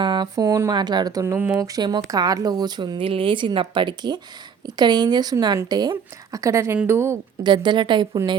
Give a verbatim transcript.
Phone మాట్లాడుతుండు. మోక్ష ఏమో కార్లో కూర్చుంది, లేచింది అప్పటికి. ఇక్కడ ఏం చేస్తున్నా అంటే అక్కడ రెండు గద్దెల టైప్ ఉన్నాయి